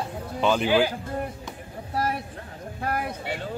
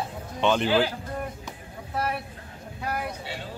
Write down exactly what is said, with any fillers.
Hollywood.